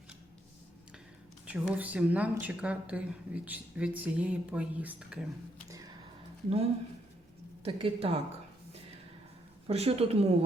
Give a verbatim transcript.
Чого всім нам чекати від, від цієї поїздки? Ну, таки так. Про що тут мова?